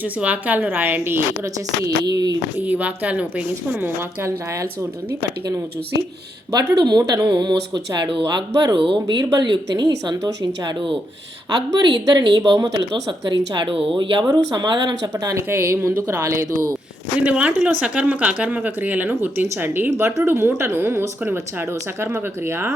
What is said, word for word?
చూసి వాక్యాలను రాయండి. ఇక్కడ వచ్చేసి ఈ ఈ వాక్యాలను ఉపయోగించి మనము వాక్యాలను రాయాల్సి ఉంటుంది. పట్టికను చూసి భటుడు మూటను మోసుకొచ్చాడు. అక్బరు బీర్బల్ యుక్తిని సంతోషించాడు. అక్బర్ ఇద్దరిని బహుమతులతో సత్కరించాడు. ఎవరూ సమాధానం చెప్పడానికై ముందుకు రాలేదు. క్రింది వాటిలో సకర్మక అకర్మక క్రియలను గుర్తించండి. భటుడు మూటను మోసుకొని వచ్చాడు. సకర్మక క్రియ.